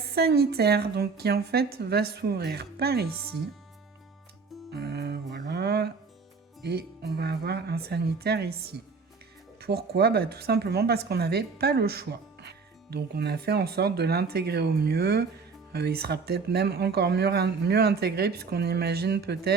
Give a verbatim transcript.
sanitaire, donc qui en fait va s'ouvrir par ici. Euh, voilà. Et on va avoir un sanitaire ici. Pourquoi? Bah, tout simplement parce qu'on n'avait pas le choix. Donc on a fait en sorte de l'intégrer au mieux. Euh, il sera peut-être même encore mieux, mieux intégré puisqu'on imagine peut-être